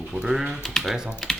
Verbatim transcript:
요거를 해서